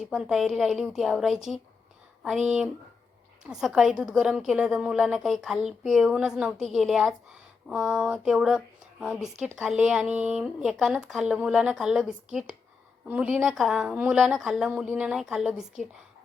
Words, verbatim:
पण तयारी राहिली होती आवरायची. आणि सकाळी दूध गरम केलं तर मुलांना काही खाल पिऊनच नव्हते गेले आज. तेवढं बिस्किट खाल्ले आणि एकानंच खाल्लं, मुलानं खाल्लं बिस्किट, मुलीनं खा मुलानं खाल्लं, मुलीनं नाही खाल्लं बिस्किट.